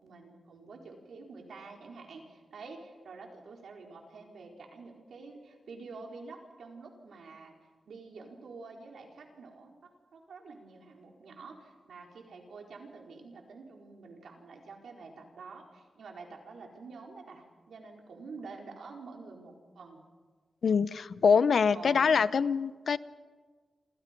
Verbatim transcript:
của mình cùng với chữ ký của người ta chẳng hạn. Đấy, rồi đó tụi tui sẽ report thêm về cả những cái video vlog trong lúc mà đi dẫn tour với lại khách nữa, rất, rất, rất là nhiều hạng mục nhỏ mà khi thầy cô chấm từng điểm và tính trung bình cộng lại cho cái bài tập đó. Nhưng mà bài tập đó là tính nhóm đấy bà, cho nên cũng đỡ đỡ mỗi người một phần. Ừm, ủa, mà cái đó là cái cái